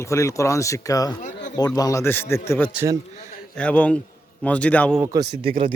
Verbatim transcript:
খলিল কোরআন শিক্ষা বোর্ড বাংলাদেশ দেখতে পাচ্ছেন এবং মসজিদে আবু বকর সিদ্দিক